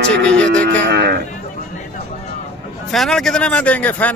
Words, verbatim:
की ये देखें। फाइनल कितने में देंगे? फाइनल